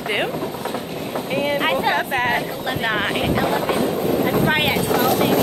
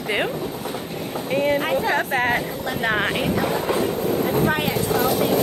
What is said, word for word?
do. And woke up at like nine. And right at twelve maybe.